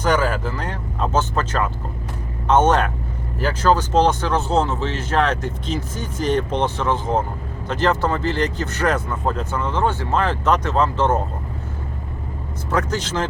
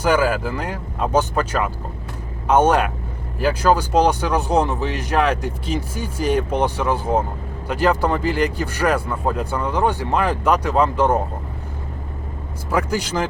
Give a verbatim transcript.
зсередини або спочатку. Але якщо ви з полоси розгону виїжджаєте в кінці цієї полоси розгону, тоді автомобілі, які вже знаходяться на дорозі, мають дати вам дорогу. З практичної